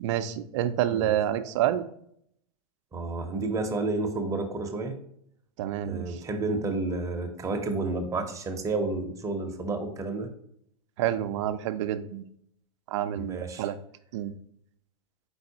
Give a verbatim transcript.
ماشي، أنت اللي عليك سؤال؟ اه هنديك بقى سؤال ايه، نخرج بره الكورة شوية. تمام آه، ماشي. بتحب انت الكواكب والمجموعات الشمسية والشغل الفضاء والكلام ده؟ حلو، ما أنا باحب جدًا عالم ماشي. الفلك. إمم.